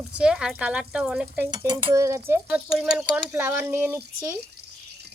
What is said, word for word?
ফুটছে আর কালারটাও অনেকটাই চেঞ্জ হয়ে গেছে। পরিমাণ কর্নফ্লাওয়ার নিয়ে নিচ্ছি।